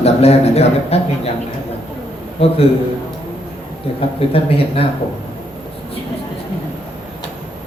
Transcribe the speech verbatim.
อันดับแรกนะครับแป๊บนึงยังนะครับก็คือเดี๋ยวครับคือท่านไม่เห็นหน้าผม